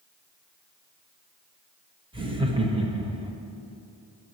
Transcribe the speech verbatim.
(no speech)